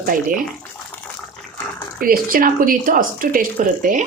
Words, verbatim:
ಇದೆ. ಇದು ಎಷ್ಟು ಚೆನ್ನಾಗಿ ಕುದೀತೋ ಅಷ್ಟು ಟೇಸ್ಟ್ ಬರುತ್ತೆ.